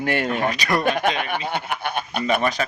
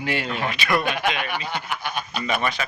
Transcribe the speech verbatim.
nih. Waduh, Mas. Enggak masak